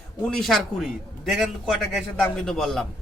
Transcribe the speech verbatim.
উনিশ আর কুড়ি দেখেন কয়টা গ্যাসের দাম কিন্তু বললাম।